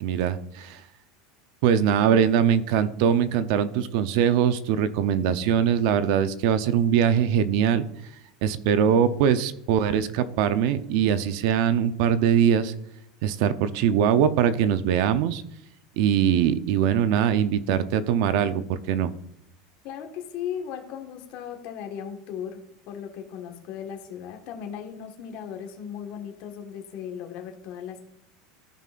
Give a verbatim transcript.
Mira, pues nada, Brenda, me encantó, me encantaron tus consejos, tus recomendaciones. La verdad es que va a ser un viaje genial. Espero pues poder escaparme y así sean un par de días estar por Chihuahua para que nos veamos y, y bueno, nada, invitarte a tomar algo, ¿por qué no? Claro que sí, igual con gusto te daría un tour por lo que conozco de la ciudad. También hay unos miradores muy bonitos donde se logra ver todas las